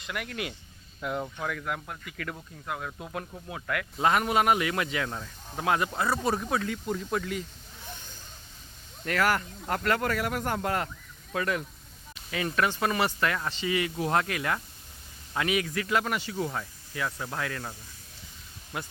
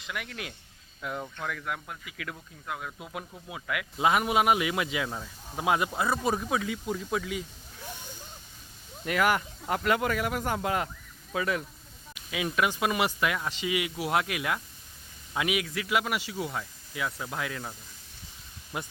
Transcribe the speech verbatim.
आहे की नाही, फॉर एक्झाम्पल तिकीट बुकिंगचा वगैरे तो पण खूप मोठा आहे. लहान मुलांना लई मज्जा येणार आहे. आता माझं अरे पोरगी पडली पोरगी पडली नाही हा, आपल्या पोरग्याला पण सांभाळा पडल. एंट्रन्स पण मस्त आहे, अशी गुहा केल्या आणि एक्झिटला पण अशी गुहा आहे. हे असं बाहेर येणार मस्त.